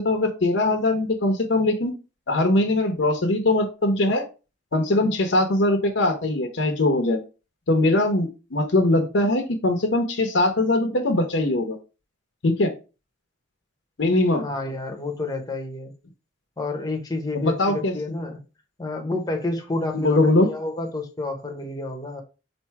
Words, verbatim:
तो अगर तेरह हजार रुपये कम से कम, लेकिन हर महीने मेरा ग्रोसरी तो मतलब जो है कम से कम छह सात हजार रुपए का आता ही है, चाहे जो हो जाए। तो मेरा मतलब लगता है कि कम से कम छह सात हजार रुपये तो बचा ही होगा, ठीक है, मिनिमम। हाँ यार, वो तो रहता ही है। और एक चीज ये भी अच्छी बताओ लगती है कैसे। ना, अ, वो पैकेज फूड आपने बोलो ऑर्डर बोलो। किया होगा तो उस पे ऑफर मिल गया होगा।